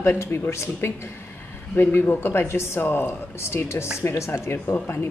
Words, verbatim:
But we were sleeping. When we woke up, I just saw status मेरो साथीहरुको पानी